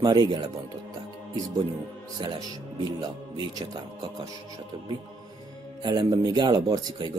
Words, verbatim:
Már régen lebontották. Izbonyó, Szeles, Billa, Vécsetán, Kakas, stb. Ellenben még áll a barcikai